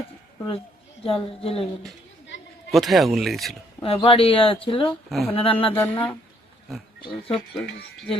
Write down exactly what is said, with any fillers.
পুরো জাল জ্বলে গেল। কোথায় আগুন লেগেছিল? বাড়ি ছিল, ওখানে রান্না দান্না সব